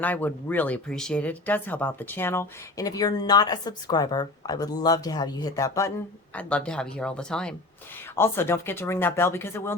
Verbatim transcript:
I would really appreciate it. It does help out the channel. And if you're not a subscriber, I would love to have you hit that button. I'd love to have you here all the time. Also, don't forget to ring that bell because it will